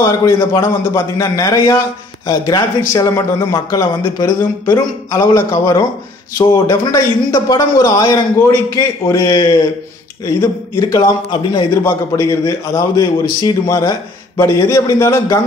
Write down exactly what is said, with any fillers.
வரக்கூடிய இந்த படம் வந்து பார்த்திங்கன்னா நிறையா கிராஃபிக்ஸ் எலமெண்ட் வந்து மக்களை வந்து பெரிதும் பெரும் அளவில் கவரும். ஸோ டெஃபினட்டாக இந்த படம் ஒரு ஆயிரம் கோடிக்கு ஒரு இது இருக்கலாம் அப்படின்னு எதிர்பார்க்கப்படுகிறது. அதாவது ஒரு சீடு மாற. பட் எது எப்படி இருந்தாலும் கங்